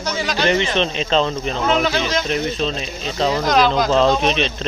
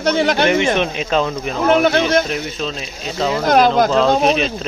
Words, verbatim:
ત્રેવીસો ને એકાવન રૂપિયાનો ભાવ છે. ત્રેવીસો ને એકાવન રૂપિયાનો ભાવ છે.